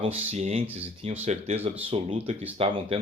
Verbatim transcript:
estavam cientes e tinham certeza absoluta que estavam tendo